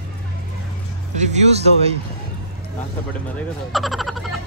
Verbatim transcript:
Reviews दो भाई। आज तो बड़े मजे का था।